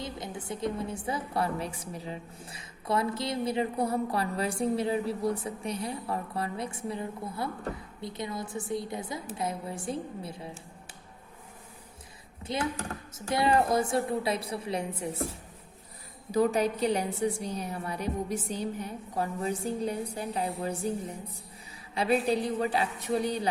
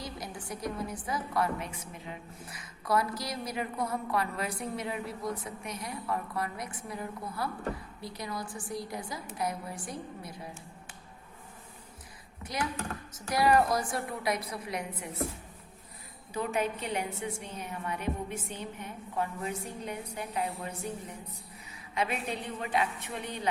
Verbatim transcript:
and the second one is the convex mirror. Concave mirror को हम conversing mirror भी बोल सकते हैं और कॉन्वेक्स मिरर को हम we can also say it as a diverging mirror. Clear? So there are also two types of lenses. दो टाइप के लेंसेज भी हैं हमारे, वो भी सेम है, conversing lens and diverging lens. I will tell you what actually